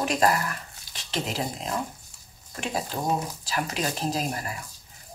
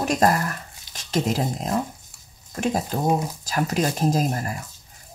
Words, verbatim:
뿌리가 깊게 내렸네요. 뿌리가 또 잔뿌리가 굉장히 많아요.